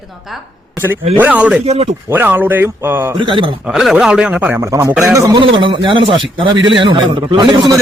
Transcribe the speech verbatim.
നോക്കാം. ഒരാളുടെയും ഒരാളുടെയും ഒരു കാര്യം പറയണം, അല്ലല്ല ഒരാളുടെയും അങ്ങനെ പറയാൻ പറ്റില്ല. ഞാനാണ് സാക്ഷി, കാരണം വീഡിയോയിൽ ഞാനുണ്ട്.